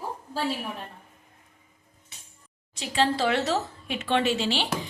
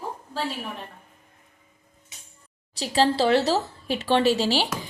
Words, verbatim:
ಬನ್ನಿ ನೋಡೋಣ. ಚಿಕನ್ ತೊಳೆದು ಇಟ್ಕೊಂಡಿದ್ದೀನಿ.